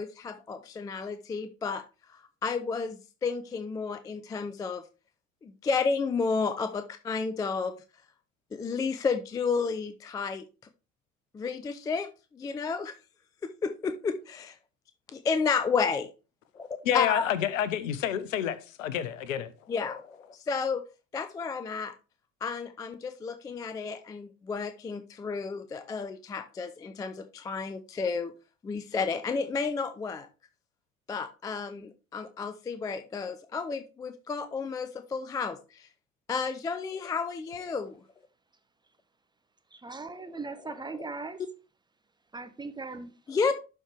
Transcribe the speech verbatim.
both have optionality, but I was thinking more in terms of getting more of a kind of Lisa Julie type readership, you know, in that way. Yeah, uh, I, I get, I get you. Say, say less. I get it. I get it. Yeah. So that's where I'm at, and I'm just looking at it and working through the early chapters in terms of trying to reset it, and it may not work. But um, I'll, I'll see where it goes. Oh, we've we've got almost a full house. Uh, Jolie, how are you? Hi, Vanessa. Hi, guys. I think I'm. Yep.